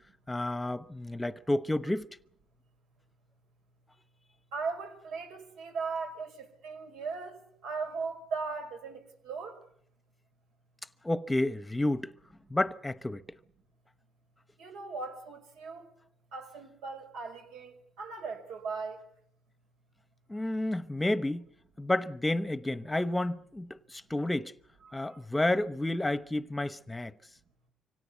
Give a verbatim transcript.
Uh, like Tokyo Drift. I would play to see that you're shifting gears. I hope that doesn't explode. Okay, rude but accurate. You know what suits you? A simple, elegant, and a retro bike. Mm, maybe, but then again, I want storage. Uh, where will I keep my snacks?